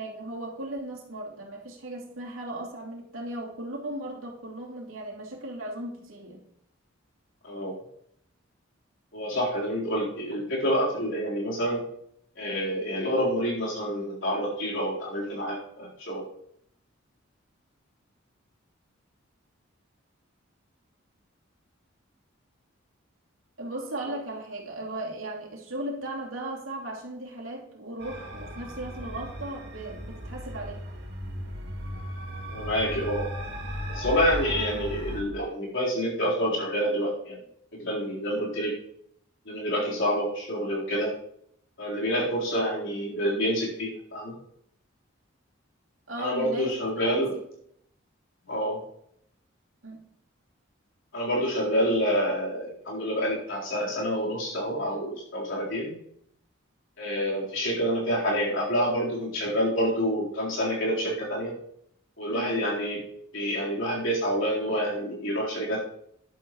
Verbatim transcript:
حاجة، هو كل الناس مرضى، ما فيش حاجة اسمها حالة أصعب من التانية، وكلهم مرضى وكلهم يعني مشاكل العظام كتير. اه، هو صح زي ما انت قلت. الفكره بقى في ال- يعني مثلا آه، يعني اقرب مريض مثلا تعرضت له او اتعاملت معاه في شغل. بص هقولك على حاجة، هو يعني الشغل بتاعنا ده صعب عشان دي حالات وروح، وفي نفس الوقت الغلطة ب- بتتحاسب عليها. انا معاك اه. بس والله يعني يعني ال- يعني كويس ان انت اصلا شغاله دلوقتي. يعني الفكره ان زي ما قلت لك الدنيا دلوقتي صعبه في الشغل وكده، فاللي بيلاقي فرصه يعني ب- بيمسك فيها، فاهم. انا اه برضو لازم شغال. تمسك. اه، انا برضو شغال آه، الحمد لله بقالي بتاع س- سنه ونص اهو، او او سنتين آه، في الشركه اللي انا فيها حاليا. قبلها برضو كنت شغال برضو كام سنه كده في شركه تانية. والواحد يعني بي يعني الواحد بيسعى والله ان هو يعني يروح شركات